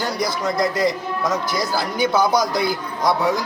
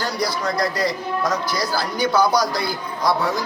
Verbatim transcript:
చేసుకున్నట్లయితే మనం చేసిన అన్ని పాపాలతో ఆ భగవంతుడు